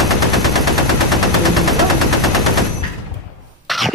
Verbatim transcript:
(no speech)